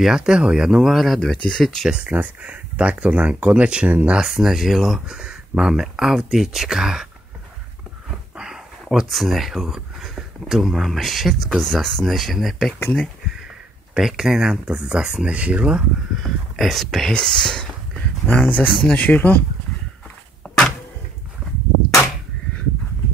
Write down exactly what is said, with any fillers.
piateho januára dvetisícšestnásť. Takto nám konečne nasnežilo. Máme autíčka od snehu. Tu máme všetko zasnežené pekne. Pekne nám to zasnežilo. es pé es nám zasnežilo.